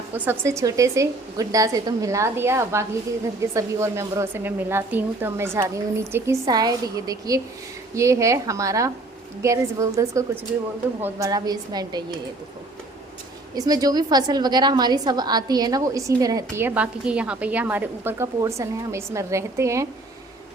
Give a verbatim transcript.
आपको सबसे छोटे से गुड्डा से तो मिला दिया, बाकी के घर के सभी और मेंबरों से मैं मिलाती हूँ। तो मैं जा रही हूँ नीचे की साइड। ये देखिए, ये है हमारा गैरेज, बोल दो इसको, कुछ भी बोल दो, बहुत बड़ा बेसमेंट है ये। देखो, इसमें जो भी फसल वगैरह हमारी सब आती है ना, वो इसी में रहती है। बाकी की यहाँ पे ये यह हमारे ऊपर का पोर्शन है, हम इसमें रहते हैं।